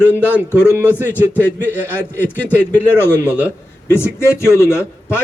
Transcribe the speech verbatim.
korunması için tedbir, etkin tedbirler alınmalı. Bisiklet yoluna